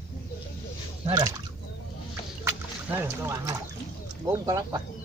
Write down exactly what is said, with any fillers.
Hết rồi. Hết rồi các bạn ơi. bốn cá lóc rồi.